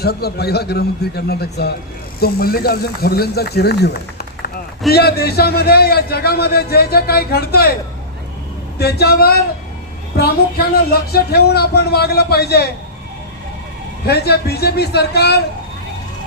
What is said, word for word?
देशातला पहिला गृहमंत्री कर्नाटकचा तो मल्लिकार्जुन खरगेंचा चिरंजीव आहे की या देशामध्ये या जगामध्ये जे जे काही घडतंय त्याच्यावर प्रामुख्याने लक्ष ठेवून आपण वागलं पाहिजे। हे जे बीजेपी सरकार